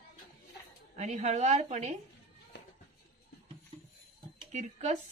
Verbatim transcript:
आणि हळुवारपणे तिरकस